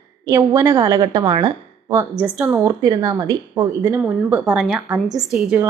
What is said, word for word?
യൗവന കാലഘട്ടമാണ്. അപ്പോൾ ജസ്റ്റ് ഒന്ന് ഓർത്തിരുന്നാൽ മതി. ഇപ്പോൾ ഇതിനു മുൻപ് പറഞ്ഞ അഞ്ച് സ്റ്റേജുകൾ